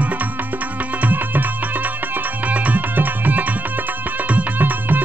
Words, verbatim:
(no speech)